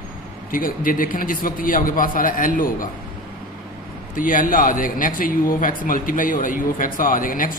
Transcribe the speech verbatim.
ठीक है। ये देखें ना, जिस वक्त ये आपके पास सारा एल होगा तो ये एल आ जाएगा, next you of x multiply हो रहा है, यू ऑफ एक्स आ जाएगा, नेक्स्ट